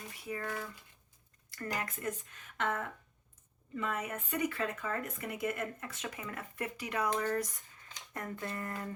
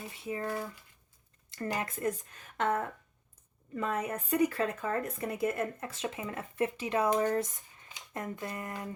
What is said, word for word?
here. Next is uh, my uh, Citi credit card is going to get an extra payment of fifty dollars. And then